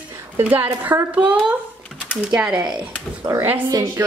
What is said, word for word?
We've got a purple, we've got a fluorescent green.